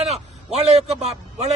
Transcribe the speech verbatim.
వాళ్ళ యొక్క వాళ్ళ